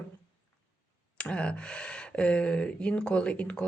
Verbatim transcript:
інколи, інколи